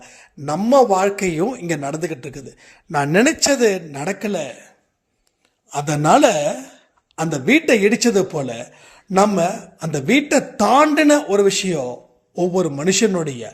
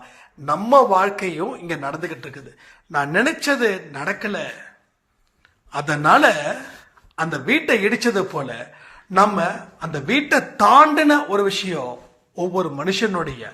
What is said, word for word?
நம்ம வாழ்க்கையும் இங்கே நடந்துக்கிட்டு இருக்குது. நான் நினைச்சது நடக்கலை, அதனால அந்த வீட்டை இடிச்சது போல நம்ம அந்த வீட்டை தாண்டின ஒரு விஷயம் ஒவ்வொரு மனுஷனுடைய